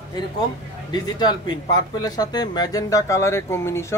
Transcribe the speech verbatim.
এরকম digital pin পার্পলের সাথে magenta কালারের কম্বিনেশন।